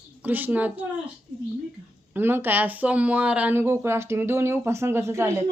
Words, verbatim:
कृष्णात मग काय आज सोमवार आणि गोकुळाष्टमी दोन्ही उपास संघच आले.